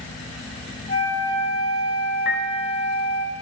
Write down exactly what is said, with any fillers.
(no speech)